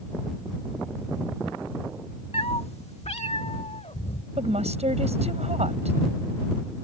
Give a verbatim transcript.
The mustard is too hot.